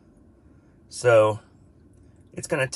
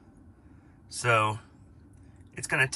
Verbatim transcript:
So it's going to